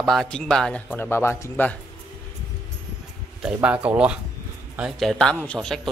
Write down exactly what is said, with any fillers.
ba chín ba nha, con này ba ba chín ba, chạy ba cầu loa. Đấy, chạy tám sò sách